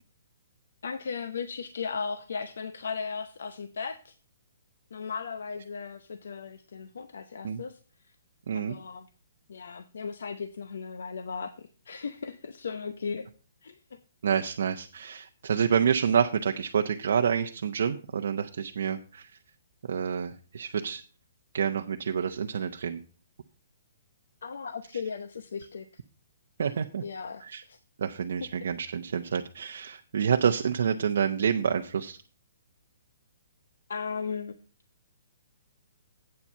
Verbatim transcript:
Danke, wünsche ich dir auch. Ja, ich bin gerade erst aus dem Bett. Normalerweise füttere ich den Hund als Mhm. Erstes, Mhm. aber ja, der muss halt jetzt noch eine Weile warten. Ist schon okay. Nice, nice. Tatsächlich bei mir schon Nachmittag. Ich wollte gerade eigentlich zum Gym, aber dann dachte ich mir, äh, ich würde gern noch mit dir über das Internet reden. Ah, okay, ja, das ist wichtig. Ja. Dafür nehme ich mir gern ein Stündchen Zeit. Wie hat das Internet denn dein Leben beeinflusst? Ähm,